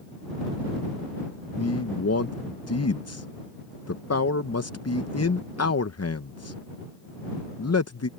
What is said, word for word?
We want deeds. The power must be in our hands. Let the